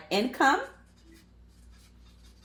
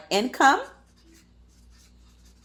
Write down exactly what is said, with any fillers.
income,